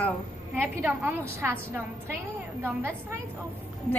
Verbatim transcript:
Wow. Heb je dan andere schaatsen dan training, dan wedstrijd? Of? Nee.